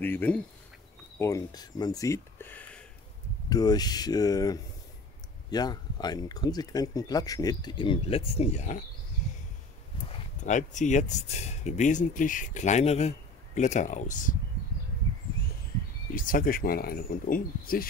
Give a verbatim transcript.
blieben. Und man sieht, durch äh, ja, einen konsequenten Blattschnitt im letzten Jahr treibt sie jetzt wesentlich kleinere Blätter aus. Ich zeige euch mal eine rundum. Sich